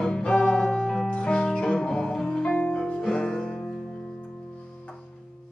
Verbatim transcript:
(no speech)